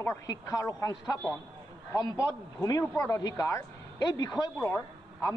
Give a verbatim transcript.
শিক্ষা আৰু সংস্থাপন সম্পদ ভূমিৰ ওপৰত অধিকাৰ এই বিষয়বোৰৰ